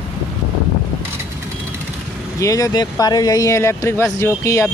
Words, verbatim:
ये जो देख पा रहे हो यही है इलेक्ट्रिक बस जो कि अब